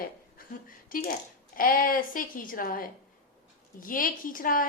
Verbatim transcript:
ठीक है, ऐसे खींच रहा है, ये खींच रहा है।